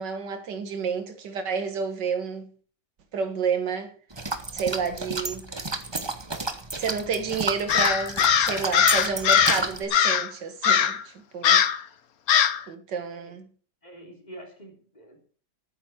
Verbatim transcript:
é um atendimento que vai resolver um problema, sei lá, de você não ter dinheiro pra, sei lá, fazer um mercado decente, assim, tipo. Então. É, e, e acho que